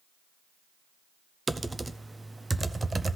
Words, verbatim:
(no speech)